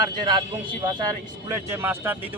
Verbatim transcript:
আর যে রাজবংশী ভাষার স্কুলের যে মাস্টার দিদি